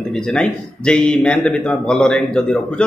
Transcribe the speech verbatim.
भी जे नाई JEE main रे भी तुम भल रैंक जदि रखुच